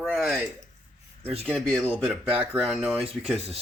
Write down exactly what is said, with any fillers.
Right, there's going to be a little bit of background noise because the